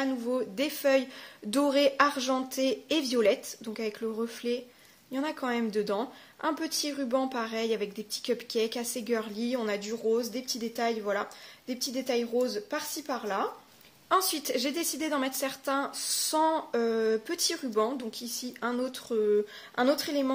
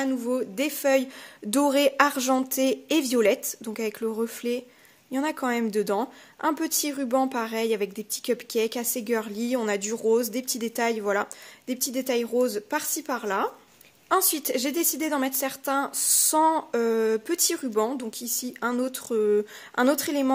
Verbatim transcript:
à nouveau des feuilles dorées, argentées et violettes, donc avec le reflet, il y en a quand même dedans. Un petit ruban pareil avec des petits cupcakes assez girly, on a du rose, des petits détails, voilà, des petits détails roses par-ci par-là. Ensuite, j'ai décidé d'en mettre certains sans euh, petits rubans, donc ici un autre, euh, un autre élément